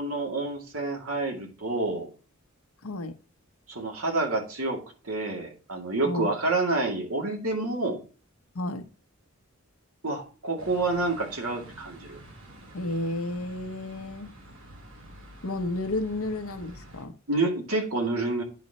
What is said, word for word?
の温泉入ると、はい。その肌が強くて、あの、よくわからない俺でも、はい。うわ、ここはなんか違うって感じる。えー、もうぬるぬるなんですか？ぬ、結構ぬるぬる。